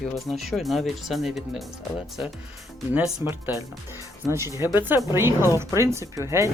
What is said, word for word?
його зна що, і навіть все не відмилося. Але це не смертельно. Значить, ГБЦ приїхало, в принципі, геть